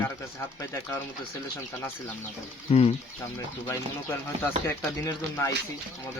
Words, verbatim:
কারো কাছে হাত পাই দেখার মতো ছেলে সন্তান আসছিলাম না ভাই। আমরা একটু ভাই মনে করেন হয়তো আজকে একটা দিনের জন্য আইছি, আমাদের